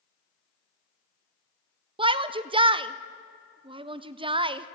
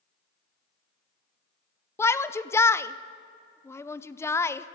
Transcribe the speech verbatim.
Why won't you die? Why won't you die?